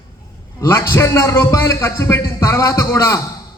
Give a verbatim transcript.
లక్షన్నర రూపాయలు ఖర్చు పెట్టిన తర్వాత కూడా